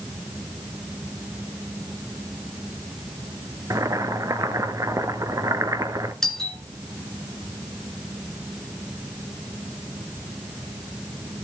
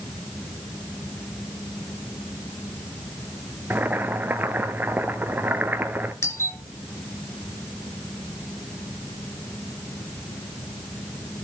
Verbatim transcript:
(no speech)